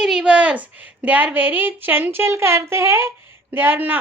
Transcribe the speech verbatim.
rivers. They are very chanchal का अर्थ है they are not